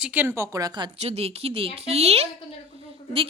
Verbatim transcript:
chicken pakora খাচ্ছ, দেখি দেখি দেখি